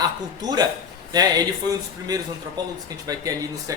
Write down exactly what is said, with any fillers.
a cultura, né? Ele foi um dos primeiros antropólogos que a gente vai ter ali no século